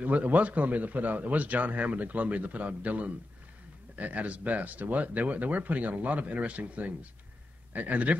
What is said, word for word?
It was Columbia that put out, it was John Hammond and Columbia that put out Dylan at his best. It was, they were, they were putting out a lot of interesting things. And, and the difference